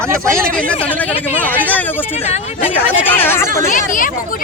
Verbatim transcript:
அந்த பையனுக்கு என்ன தண்டனை கிடைக்குமோ அதுதான் எங்க கொஸ்டின். நீங்க அதுக்கான ஆன்சர் பண்ணுங்க.